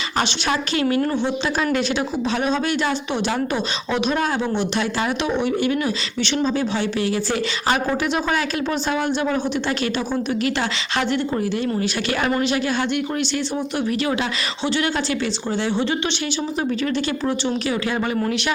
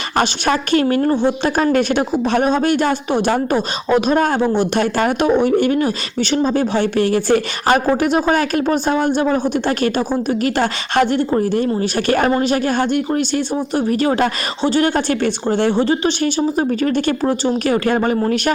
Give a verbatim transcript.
আসল সাক্ষী মিনুর হত্যাকাণ্ডে সেটা খুব ভালোভাবেই জানতো জানতো অধরা এবং অধ্যায়। তারা তো ওই বিভিন্ন ভীষণভাবে ভয় পেয়ে গেছে। আর কোর্টে যখন একের পর সওয়াল জবাব হতে থাকে তখন তো গীতা হাজির করে দেয় মনীষাকে, আর মনীষাকে হাজির করে সেই সমস্ত ভিডিওটা হুজুরের কাছে পেশ করে দেয়। হুজুর তো সেই সমস্ত ভিডিও দেখে পুরো চমকে ওঠে আর বলে, মনীষা